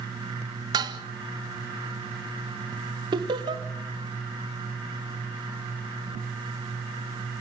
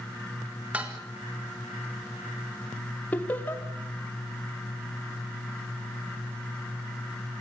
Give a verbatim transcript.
(no speech)